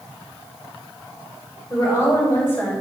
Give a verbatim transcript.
We were all on one side.